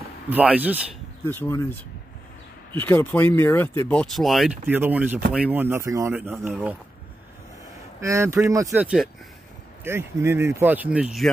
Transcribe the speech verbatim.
visors. This one is just got a plain mirror. They both slide. The other one is a plain one, nothing on it, nothing at all. And pretty much that's it. Okay, you need any parts from this gem.